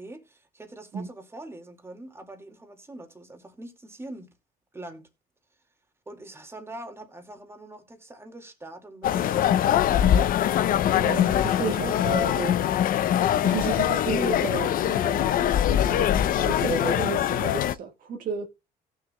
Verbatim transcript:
Ich hätte das Wort sogar vorlesen können, aber die Information dazu ist einfach nichts ins Hirn gelangt. Und ich saß dann da und habe einfach immer nur noch Texte angestarrt und bin... Ich fand ja auch gerade erst akute